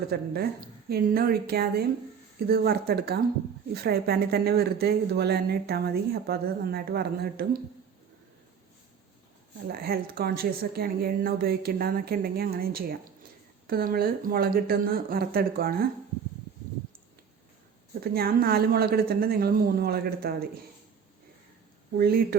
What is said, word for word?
കൊടുത്തിട്ടുണ്ട്. എണ്ണ ഒഴിക്കാതെയും ഇത് വറുത്തെടുക്കാം. ഈ ഫ്രൈ പാനിൽ തന്നെ വെറുതെ ഇതുപോലെ തന്നെ ഇട്ടാൽ മതി. അപ്പോൾ അത് നന്നായിട്ട് വറന്ന് കിട്ടും. അല്ല ഹെൽത്ത് കോൺഷ്യസ് ഒക്കെ ആണെങ്കിൽ എണ്ണ ഉപയോഗിക്കേണ്ടെന്നൊക്കെ ഉണ്ടെങ്കിൽ അങ്ങനെയും ചെയ്യാം. ഇപ്പോൾ നമ്മൾ മുളകിട്ടൊന്ന് വറുത്തെടുക്കുവാണ്. ഇപ്പം ഞാൻ നാല് മുളക് എടുത്തിട്ടുണ്ട്, നിങ്ങൾ മൂന്ന് മുളക് എടുത്താൽ മതി. ഉള്ളി ഇട്ട്